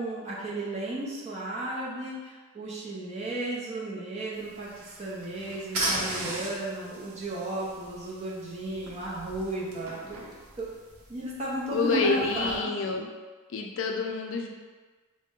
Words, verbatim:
aquele lenço árabe, o chinês, o negro, o paquistanês, o italiano, o de óculos, o gordinho, a ruiva, e eles estavam O todos abraçados. loirinho e todo mundo